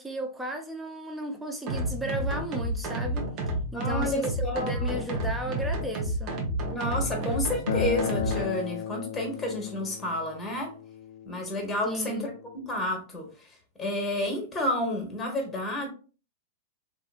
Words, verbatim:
que eu quase não, não consegui desbravar muito, sabe? Então, Olha se você só. puder me ajudar, eu agradeço. Nossa, com certeza, Tiane. Quanto tempo que a gente nos fala, né? Mas legal que você Sim. entrou em contato. É, então, na verdade,